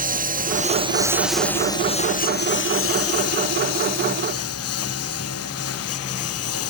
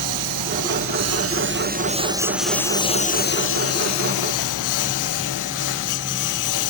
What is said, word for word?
(no speech)